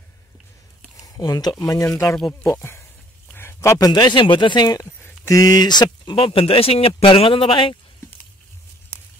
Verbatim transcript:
untuk menyentor pupuk. Kok bentuknya sing mboten sing di bentuknya sing nyebar ngoten to Pak?